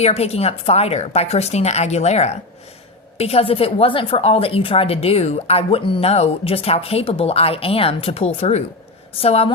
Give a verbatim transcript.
We are picking up Fighter by Christina Aguilera. Because if it wasn't for all that you tried to do, I wouldn't know just how capable I am to pull through. So I want